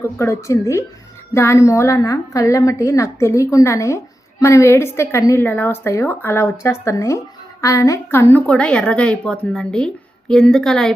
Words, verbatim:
ఇక్కడ వచ్చింది. దాని మూలాన కళ్ళెమ్మటి నాకు తెలియకుండానే మనం ఏడిస్తే కన్నీళ్ళు ఎలా వస్తాయో అలా వచ్చేస్తున్నాయి. అలానే కన్ను కూడా ఎర్రగా అయిపోతుందండి. ఎందుకు అలా